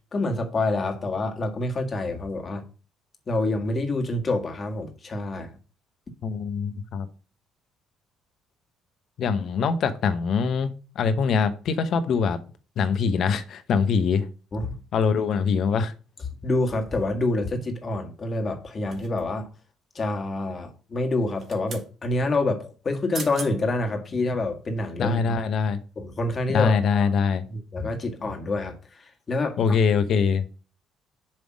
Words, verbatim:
ก็เหมือนสปอยแหละครับแต่ว่าเราก็ไม่เข้าใจเพราะแบบว่าเรายังไม่ได้ดูจนจบอะครับผมใช่อ๋อครับอย่างนอกจากหนังอะไรพวกเนี้ยพี่ก็ชอบดูแบบหนังผีนะหนังผีเอาเราดูหนังผีมั้างปะดูครับแต่ว่าดูแล้วจะจิตอ่อนก็เลยแบบพยายามที่แบบว่าจะไม่ดูครับแต่ว่าแบบอันเนี้ยเราแบบไปคุยกันตอนอื่นก็ได้นะครับพี่ถ้าแบบเป็นหนังได้เรื่องได้ได้ผมค่อนข้างที่ได้จะแบบได้ได้แล้วก็จิตอ่อนด้วยครับแล้วแบบ โอเคโอเค